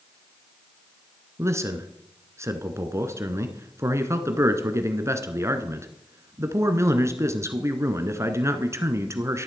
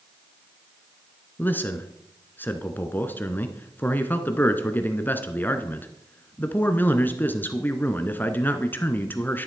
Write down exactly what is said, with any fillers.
"Listen," said Popopo, sternly, for he felt the birds were getting the best of the argument. "The poor milliner's business will be ruined if I do not return you to her shop.